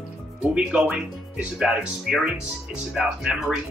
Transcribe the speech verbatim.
Movie going is about experience, it's about memory,